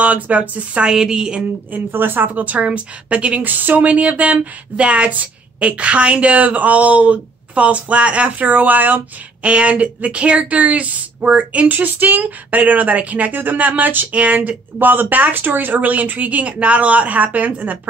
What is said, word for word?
blogs about society in, in philosophical terms, but giving so many of them that it kind of all falls flat after a while. And the characters were interesting, but I don't know that I connected with them that much. And while the backstories are really intriguing, not a lot happens in the